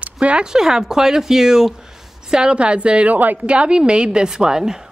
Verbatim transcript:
We actually have quite a few saddle pads that I don't like. Gabby made this one.